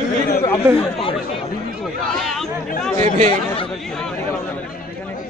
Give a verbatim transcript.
अभी